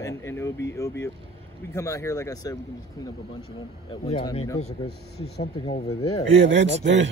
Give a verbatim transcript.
And and it'll be it'll be. A, we can come out here, like I said, we can clean up a bunch of them at one yeah, time. Yeah, I mean, because you know? I see something over there. Yeah, that's there.